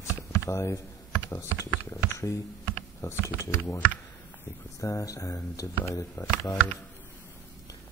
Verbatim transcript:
five plus two zero three plus two two one equals that, and divided by five.